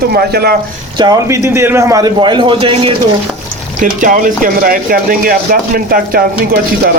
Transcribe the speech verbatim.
तो माशाल्लाह चावल भी इतनी देर में हमारे बॉयल हो जाएंगे, तो फिर चावल इसके अंदर ऐड कर देंगे। अब दस मिनट तक चाशनी को अच्छी तरह